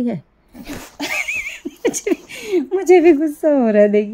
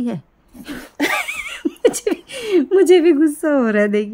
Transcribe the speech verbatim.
ठीक है। मुझे, मुझे भी गुस्सा हो रहा है देखिए।